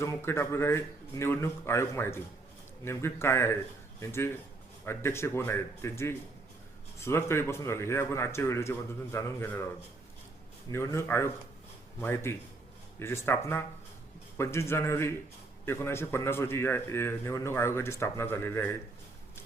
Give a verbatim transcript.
मुख्य टॉपिक आहे निवडणूक आयोग माहिती. नेमकी काय आहे, त्यांचे अध्यक्ष कोण आहेत, त्यांची सुरुवात कधीपासून झाली हे आपण आजच्या व्हिडिओच्या मदतीतून जाणून घेणार आहोत. निवडणूक आयोग माहिती याची स्थापना पंचवीस जानेवारी एकोणीसशे पन्नास रोजी या निवडणूक आयोगाची स्थापना झालेली आहे.